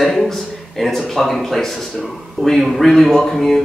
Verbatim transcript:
settings, and it's a plug-and-play system. We really welcome you